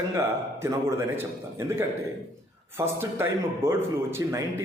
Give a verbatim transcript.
ఖచ్చితంగా తినకూడదనే చెప్తాను. ఎందుకంటే ఫస్ట్ టైం బర్డ్ ఫ్లూ వచ్చి నైన్టీన్